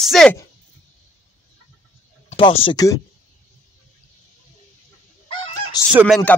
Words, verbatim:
C'est parce que semaine qu'a